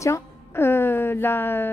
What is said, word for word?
Tiens, euh, la...